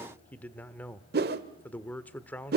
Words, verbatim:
He did not know, for the words were drowned